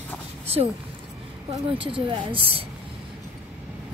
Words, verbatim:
So what I'm going to do is